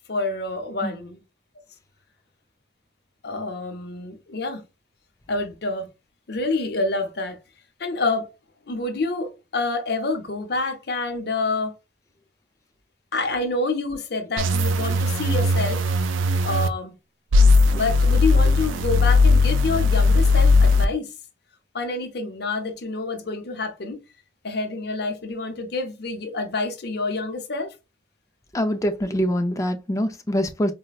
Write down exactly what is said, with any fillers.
for uh, one. Mm. Um, yeah, I would uh, really uh, love that. And uh, would you uh, ever go back and uh, I, I know you said that you would want to see yourself, um, but would you want to go back and give your younger self advice on anything now that you know what's going to happen ahead in your life? Would you want to give the advice to your younger self? I would definitely want that, you know, s- for